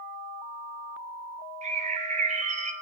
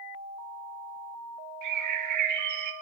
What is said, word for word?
(no speech)